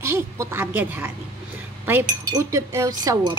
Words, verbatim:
هيك قطعة بقد هذه. طيب وتسووا